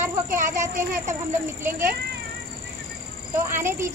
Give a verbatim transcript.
होके आ जाते हैं तब हम लोग निकलेंगे, तो आने दीजिए।